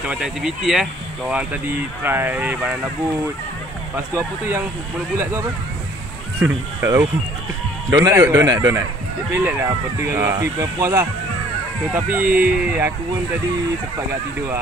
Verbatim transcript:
Macam aktiviti eh. Korang tadi try banana boat. Lepas tu apa tu yang bulat-bulat tu apa? Tak tahu. Donat kot, donat, donat. Dia pelet lah, apa tu yang api puas lah. So, tapi aku pun tadi sempat kat tidur lah.